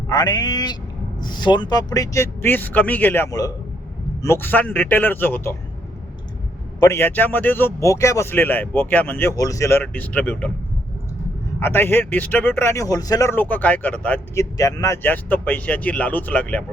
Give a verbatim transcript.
आणि सोनपापडीचे पीस कमी गेल्यामुळं नुकसान रिटेलरचं होतं. पण याच्यामध्ये जो बोक्या बसलेला आहे, बोक्या म्हणजे होलसेलर, डिस्ट्रीब्युटर. आता हे डिस्ट्रीब्युटर आणि होलसेलर लोक काय करतात की त्यांना जास्त पैशाची लालूच लागल्यामुळे